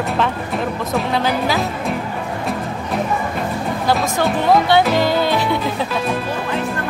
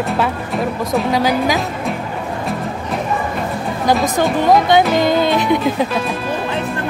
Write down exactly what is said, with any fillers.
Pa, pero busog naman na. Nabusog mo kami.